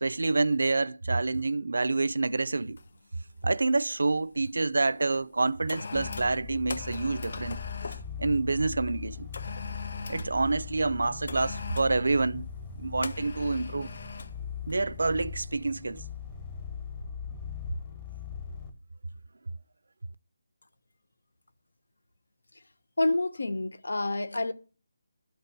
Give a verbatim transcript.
especially when they are challenging valuation aggressively. I think the show teaches that uh, confidence plus clarity makes a huge difference in business communication. It's honestly a masterclass for everyone wanting to improve their public speaking skills. One more thing, I, I